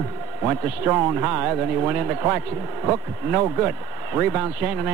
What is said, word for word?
Went to Strong high, then he went into Claxton. Hook, no good. Rebound, Shanahan.